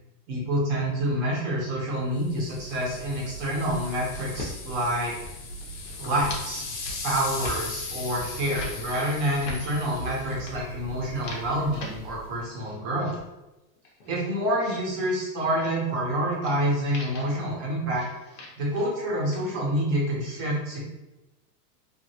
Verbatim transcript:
People tend to measure social media success in external metrics like likes, followers, or shares, rather than internal metrics like emotional well being or personal growth. If more users started prioritizing emotional impact, the culture of social media could shift